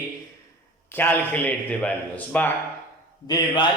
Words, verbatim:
calculate the values, but the value